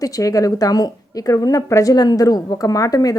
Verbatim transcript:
చేయగలుగుతాము. ఇక్కడ ఉన్న ప్రజలందరూ ఒక మాట మీద